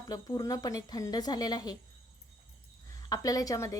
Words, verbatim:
आपलं पूर्णपणे थंड झालेलं आहे. आपल्याला याच्यामध्ये